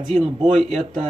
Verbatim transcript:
Один бой — это